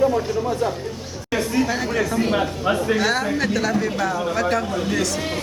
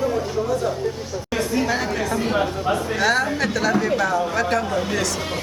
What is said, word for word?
I'm not laughing about what I'm going to do.